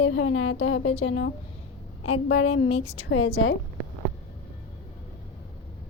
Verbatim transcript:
এভাবে নাড়াতে হবে যেন একবারে মিক্সড হয়ে যায়।